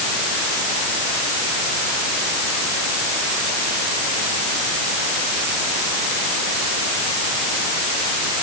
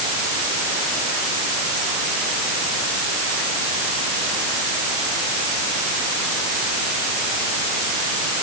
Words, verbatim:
(no speech)